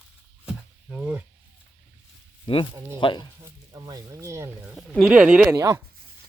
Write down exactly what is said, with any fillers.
อือค่อยเอาใหม่มาแย่นเดี๋ยวนี่เด้อนี่เด้อนี่เอ้า